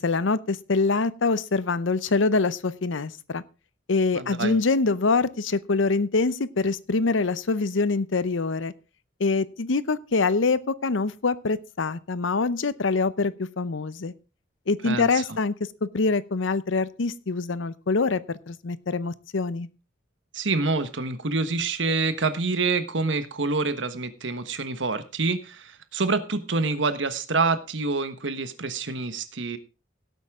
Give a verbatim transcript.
la notte stellata osservando il cielo dalla sua finestra e Ma dai, aggiungendo vortici e colori intensi per esprimere la sua visione interiore. E ti dico che all'epoca non fu apprezzata, ma oggi è tra le opere più famose. E ti interessa pensa. anche scoprire come altri artisti usano il colore per trasmettere emozioni? Sì, molto, mi incuriosisce capire come il colore trasmette emozioni forti, soprattutto nei quadri astratti o in quelli espressionisti.